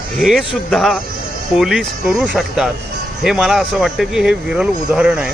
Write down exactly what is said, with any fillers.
हे सुद्धा पोलीस करू शकतात. हे मला असं वाटतं की हे विरल उदाहरण आहे.